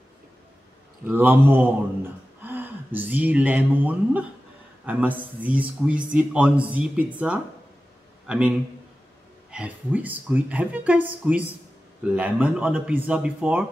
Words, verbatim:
Lemon. The lemon. I must the squeeze it on the pizza. I mean, have we squeeze? Have you guys squeezed lemon on a pizza before?